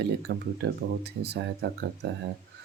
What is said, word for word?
के लिए कंप्यूटर बहुत ही सहायता करता है।